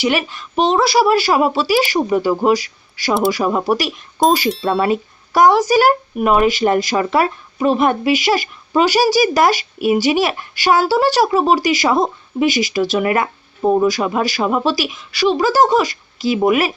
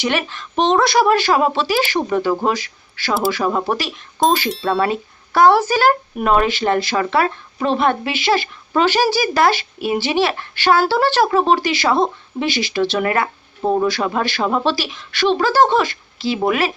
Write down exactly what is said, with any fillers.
ছিলেন পৌরসভার সভাপতি সুব্রত ঘোষ, সহ সভাপতি কৌশিক প্রামাণিক, কাউন্সিলর নরেশ লাল সরকার, প্রভাত বিশ্বাস, প্রসেনজিৎ দাস, ইঞ্জিনিয়ার শান্তনু চক্রবর্তী সহ বিশিষ্টজনেরা। পৌরসভার সভাপতি সুব্রত ঘোষ কি বললেন